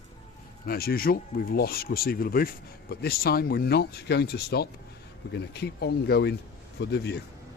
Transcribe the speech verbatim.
And as usual, we've lost Gresivy LeBoeuf, but this time we're not going to stop. We're going to keep on going for the view.